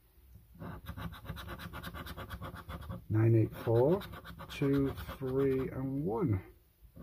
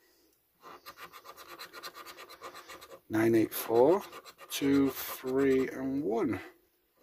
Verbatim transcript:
nine eight four, two, three and one.